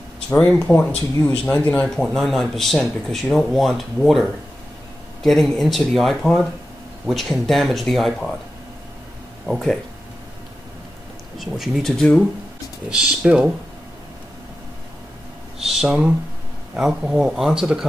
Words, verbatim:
It's very important to use ninety-nine point nine nine percent because you don't want water getting into the iPod, which can damage the iPod. Okay, so what you need to do is spill some alcohol onto the cup.